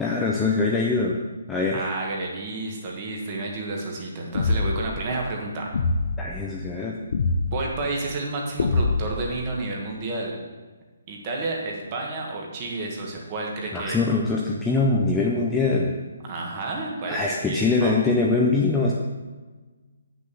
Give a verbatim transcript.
Claro, socio, ahí le ayudo. A ver. Hágale, listo, listo, y me ayuda, Sosito. Entonces le voy con la primera pregunta. Está bien, socio, a ver. ¿Cuál país es el máximo productor de vino a nivel mundial? ¿Italia, España o Chile, socio? ¿Cuál cree que Máximo es? productor de vino a nivel mundial. Ajá, ¿cuál Ah, es que Chile también tiene buen vino.